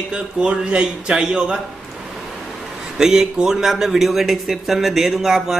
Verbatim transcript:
एक कोड चाहिए होगा, तो ये कोड मैं अपने वीडियो के डिस्क्रिप्शन में दे दूंगा, आप वहां